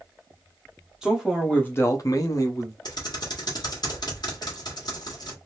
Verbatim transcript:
So far we've dealt mainly with